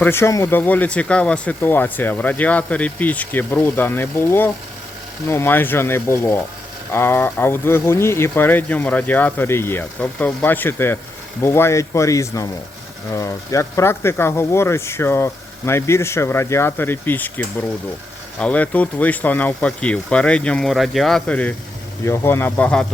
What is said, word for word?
Причому доволі цікава ситуація. В радіаторі пічки бруда не було, ну майже не було. А, а в двигуні і передньому радіаторі є. Тобто, бачите, бувають по-різному. Як практика говорить, що найбільше в радіаторі пічки бруду. Але тут вийшло навпаки. В передньому радіаторі його набагато